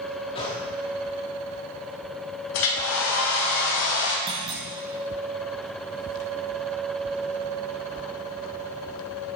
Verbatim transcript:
(no speech)